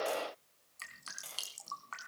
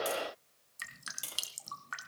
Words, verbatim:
(no speech)